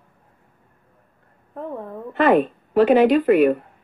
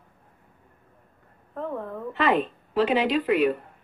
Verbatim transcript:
Hello. Hi, what can I do for you?